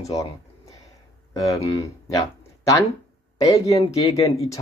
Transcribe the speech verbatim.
sorgen. Ähm, ja. Dann Belgien gegen Italien.